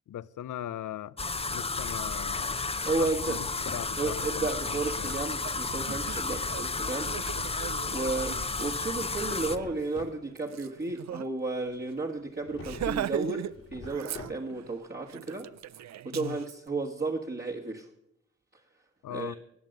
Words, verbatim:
بس انا لسه ما هو ابدأ ابدأ بفورست جامب مثال هانكس ابدأ بفورست جامب وبشوف الفيلم اللي هو ليوناردو دي كابريو فيه. هو ليوناردو دي كابريو كان فيه مزور بيزور أحكامه وتوقيعاته كده، وتوم هانكس هو الضابط اللي هيقفشه. اه